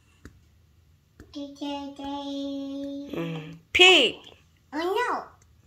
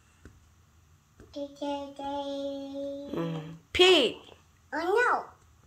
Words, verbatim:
Mm. Pig. Oh no.